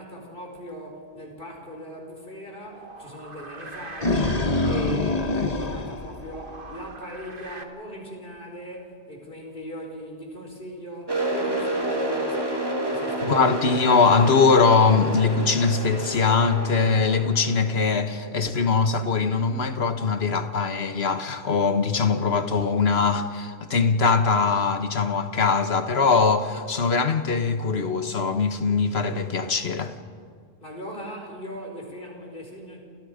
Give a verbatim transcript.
proprio nel parco della bufera, ci sono delle risate e proprio la paella originale, e quindi io gli, gli consiglio. Guardi, io adoro le cucine speziate, le cucine che esprimono sapori. Non ho mai provato una vera paella, ho diciamo provato una tentata diciamo a casa, però sono veramente curioso, mi, mi farebbe piacere.